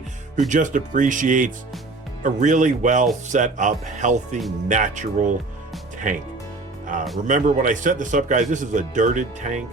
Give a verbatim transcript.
who just appreciates a really well set up, healthy, natural tank. Uh, remember when I set this up, guys, this is a dirted tank.